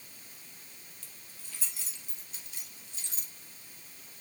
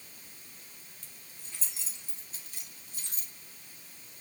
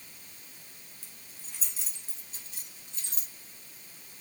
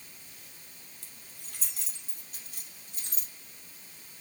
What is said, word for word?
(no speech)